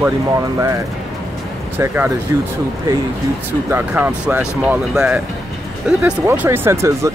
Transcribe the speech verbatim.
Buddy Marlon Ladd. Check out his YouTube page, youtube dot com slash Marlon Ladd. Look at this, the World Trade Center is looking